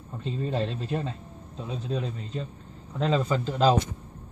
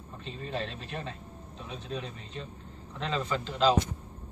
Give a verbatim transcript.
Còn khi quý vị đẩy lên phía trước này, tựa lưng sẽ đưa lên phía trước. Còn đây là phần tựa đầu.